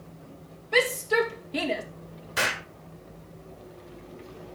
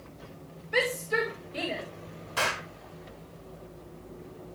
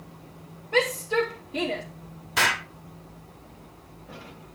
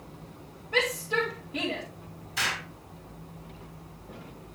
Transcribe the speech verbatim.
Mister Penis.